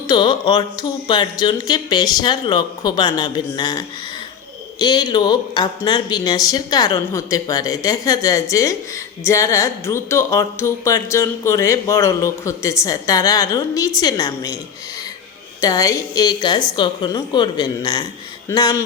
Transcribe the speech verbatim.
তো অর্থ উপার্জনকে পেশার লক্ষ্য বানাবেন না। এই লোভ আপনার বিনাশের কারণ হতে পারে। দেখা যায় যে যারা দ্রুত অর্থ উপার্জন করে বড়লোক হতে চায় তারা আরও নিচে নামে, তাই এই কাজ কখনো করবেন না। নাম